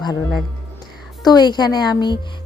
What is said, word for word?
ভালো লাগে। তো এইখানে আমি